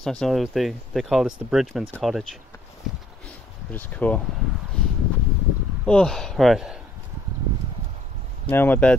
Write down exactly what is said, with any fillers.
So they, they call this the Bridgman's Cottage, which is cool. Oh, right. Now my bed.